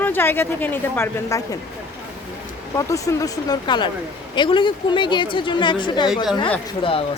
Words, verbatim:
কোনো জায়গা থেকে নিতে পারবেন। দেখেন কত সুন্দর সুন্দর কালার, এগুলো কি কমে গিয়েছে জন্য একশো টাকা।